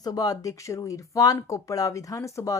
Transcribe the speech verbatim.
ಸಭಾ ಅಧ್ಯಕ್ಷರು ಇರ್ಫಾನ್ ಕೊಪ್ಪಳ, ವಿಧಾನಸಭಾ